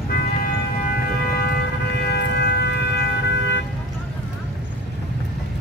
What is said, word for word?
(no speech)